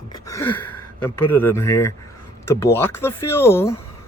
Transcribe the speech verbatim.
and put it in here to block the fuel